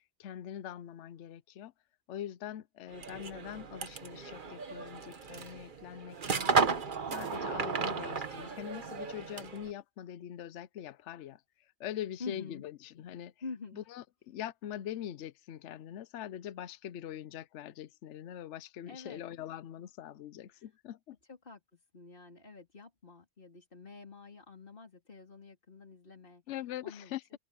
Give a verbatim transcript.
Kendini de anlaman gerekiyor. O yüzden, eee, ben neden alışveriş çok yapıyorum deyip kendine yüklenmektense sadece algını değiştirmek. Hani, nasıl bir çocuğa bunu yapma dediğinde özellikle yapar ya, öyle bir Hı şey hı. gibi düşün. Hani, Hı hı. bunu yapma demeyeceksin kendine, sadece başka bir oyuncak vereceksin eline ve başka bir şeyle Evet. oyalanmanı sağlayacaksın. Çok haklısın, yani, evet, yapma ya da, işte, me ma'yı anlamaz ya, televizyonu yakından izleme, Evet. onun için